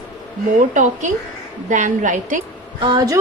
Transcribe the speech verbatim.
more talking than writing. uh, जो